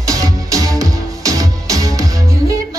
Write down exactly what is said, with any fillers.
(no speech)